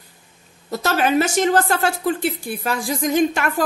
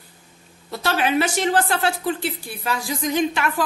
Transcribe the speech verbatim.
وطبعا ماشي الوصفات كل كيف كيفه. جوز الهند تعرفوا